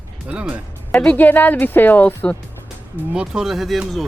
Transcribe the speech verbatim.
Öyle mi? Bir genel bir şey olsun. Motorla hediyemiz olsun.